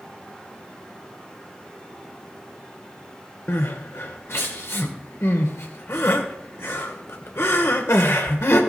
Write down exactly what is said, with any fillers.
Mm.